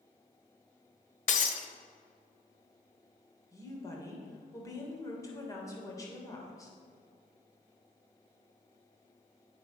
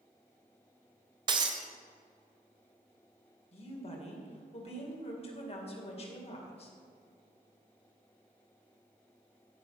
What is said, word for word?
You, Bunny, will be in the room to announce her when she arrives.